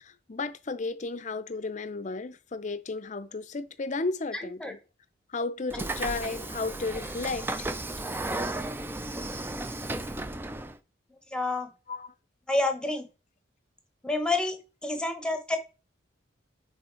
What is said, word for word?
but forgetting how to remember, forgetting how to sit with uncertainty, how to retrieve, how to reflect. Yeah, I agree. Memory isn't just